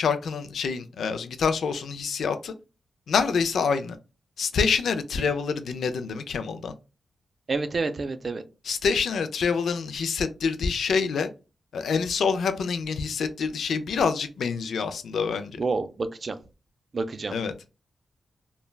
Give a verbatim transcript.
şarkının şeyin e, gitar solosunun hissiyatı neredeyse aynı. Stationary Traveler'ı dinledin değil mi Camel'dan? Evet evet evet evet. Stationary Traveler'ın hissettirdiği şeyle And It's All Happening'in hissettirdiği şey birazcık benziyor aslında bence. Wow, bakacağım. Bakacağım. Evet.